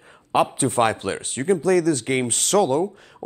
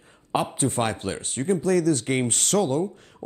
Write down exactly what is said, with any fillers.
Up to five players. You can play this game solo